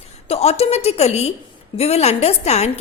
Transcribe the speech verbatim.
So automatically we will understand